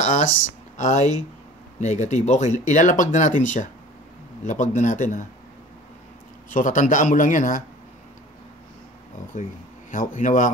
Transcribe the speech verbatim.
taas ay negative. Okay, ilalapag na natin siya. Lapag na natin ha. So tatandaan mo lang yan ha. Okay. Hinawakan